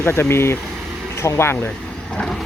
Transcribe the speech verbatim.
ก็จะมีช่องว่างเลย